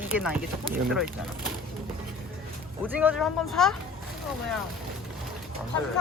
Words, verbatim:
이게 나 이게 조금씩 들어있잖아. 오징어줄 한번 사? 어 뭐야? 안 돼.